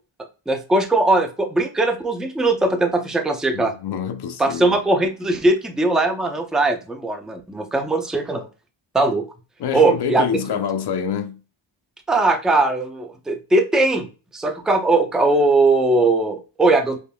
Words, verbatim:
Né? Ficou, olha, ficou brincando, ficou uns vinte minutos lá pra tentar fechar aquela cerca lá. Não é possível. Passou uma corrente do jeito que deu lá e amarramos. Falei, ah, eu vou embora, mano. Não vou ficar arrumando cerca, não. Tá louco. É, oh, tem que os cavalos sair, né? Ah, cara, tem, tem. Só que o cavalo. O, o, o, o Iago,